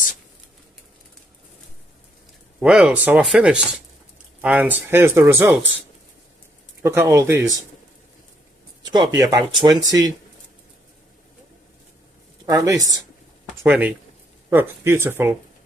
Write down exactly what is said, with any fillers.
Well, so I finished, and here's the result. Look at all these. It's got to be about twenty, at least twenty. Look, beautiful.